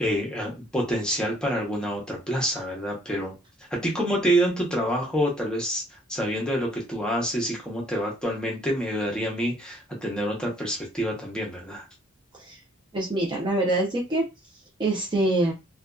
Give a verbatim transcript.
eh, a- potencial para alguna otra plaza, ¿verdad? Pero ¿a ti cómo te ha ido en tu trabajo? Tal vez sabiendo de lo que tú haces y cómo te va actualmente, me ayudaría a mí a tener otra perspectiva también, ¿verdad? Pues mira, la verdad es de que, este,